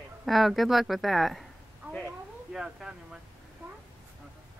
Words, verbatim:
Oh, good luck with that. Okay. Yeah, it's on you, man.